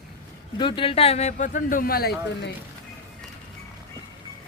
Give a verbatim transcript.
డ్యూటీల time అయిపోతుంది డుమ్మలు అవుతున్నాయి.